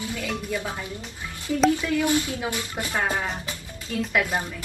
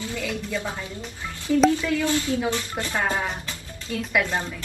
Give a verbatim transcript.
May idea ba kayo? Hindi ito yung pinost ko sa Instagram eh.